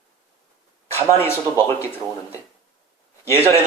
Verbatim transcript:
가만히 있어도 먹을 게 들어오는데, 예전에는